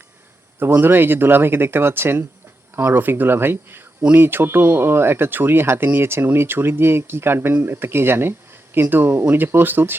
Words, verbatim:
তো বন্ধুরা এই যে দুলাভাইকে দেখতে পাচ্ছেন, আমার রফিক দুলাভাই, উনি ছোট একটা ছুরি হাতে নিয়েছেন। উনি ছুরি দিয়ে কি কাটবেন তা কে জানে, কিন্তু উনি যে প্রস্তুত